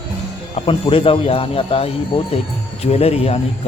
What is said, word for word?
आपण पुढे जाऊया आणि आता ही बहुतेक ज्वेलरी आणि